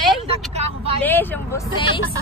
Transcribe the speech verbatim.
Beijo. Beijam vocês.